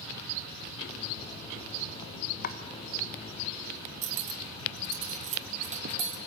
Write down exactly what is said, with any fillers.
(no speech)